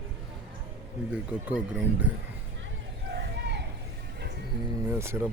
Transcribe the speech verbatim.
இது கொக்கோ கிரவுண்டு சிறப்பு.